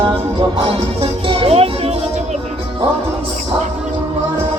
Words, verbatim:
Oy,